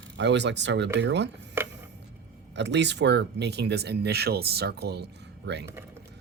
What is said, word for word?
I always like to start with a bigger one, at least for making this initial circle ring.